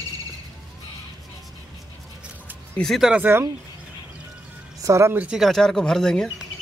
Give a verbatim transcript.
इसी तरह से हम सारा मिर्ची का अचार को भर देंगे।